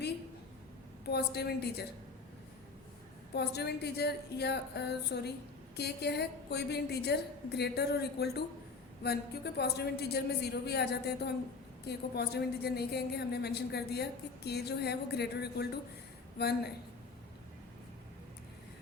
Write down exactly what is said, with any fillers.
भी positive integer, positive integer या sorry के क्या है, कोई भी इंटीजर ग्रेटर और इक्वल टू वन, क्योंकि पॉजिटिव इंटीजर में ज़ीरो भी आ जाते हैं तो हम के को पॉजिटिव इंटीजर नहीं कहेंगे। हमने मेंशन कर दिया कि के जो है वो ग्रेटर और इक्वल टू वन है।